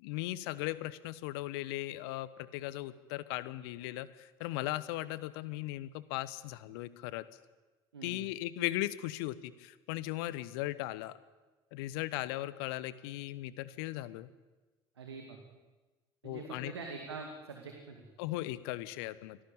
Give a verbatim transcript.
मी सगळे प्रश्न सोडवलेले, अ, प्रत्येकाचं उत्तर काढून लिहिलेलं. तर मला असं वाटत होतं मी नेमकं पास झालोय खरंच. ती हं. एक वेगळीच खुशी होती. पण जेव्हा रिझल्ट आला, रिझल्ट आल्यावर कळालं की मी तर फेल झालोय. अरे बाबा! हो म्हणजे फक्त आणि त्या एका सब्जेक्टमध्ये? हो, एका विषयामध्ये.